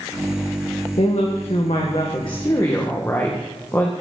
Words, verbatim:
They look through my graphics stereo all right, but